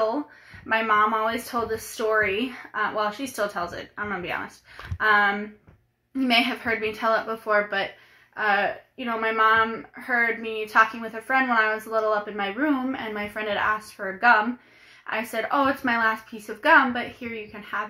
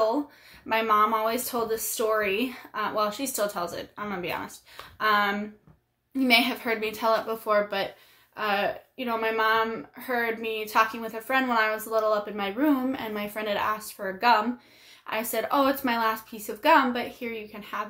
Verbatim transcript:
My mom always told this story. Uh, well, she still tells it. I'm gonna be honest. Um, you may have heard me tell it before, but uh, you know, my mom heard me talking with a friend when I was little up in my room, and my friend had asked for gum. I said, "Oh, it's my last piece of gum, but here you can have